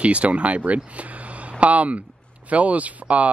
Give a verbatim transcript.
Keystone Hybrid. Um, fellows, uh,